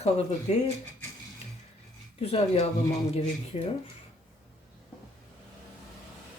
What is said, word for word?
kalıbı değil. Güzel yağlamam gerekiyor.